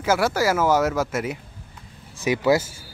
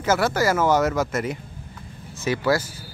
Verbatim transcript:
Que al rato ya no va a haber batería. Sí, pues.